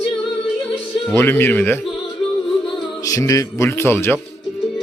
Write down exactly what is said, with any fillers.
Volüm yirmide. Şimdi Bluetooth alacağım.